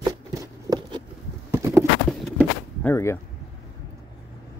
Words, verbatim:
There we go.